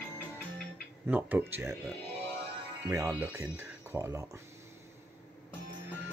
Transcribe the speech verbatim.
Not booked yet, but we are looking quite a lot.